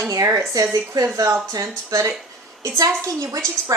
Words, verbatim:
Here it says equivalent, but it, it's asking you which expression